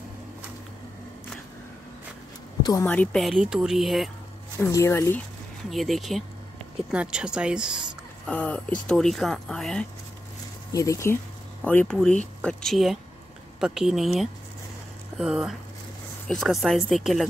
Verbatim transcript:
तो हमारी पहली तोरी है ये वाली, ये देखिए कितना अच्छा साइज इस तोरी का आया है, ये देखिए। और ये पूरी कच्ची है, पकी नहीं है। आ, इसका साइज देख के लग